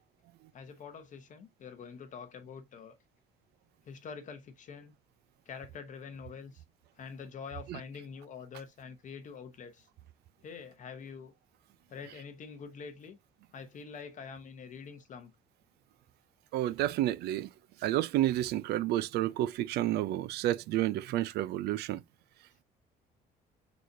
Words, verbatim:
As a part of session, we are going to talk about uh, historical fiction, character driven novels, and the joy of finding new authors and creative outlets. Hey, have you read anything good lately? I feel like I am in a reading slump. Oh, definitely. I just finished this incredible historical fiction novel set during the French Revolution.